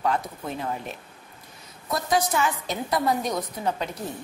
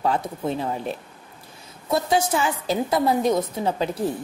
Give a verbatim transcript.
పాతుకుపోయిన వాళ్ళే. కొత్త స్టార్స్ ఎంతమంది వస్తున్నప్పటికీ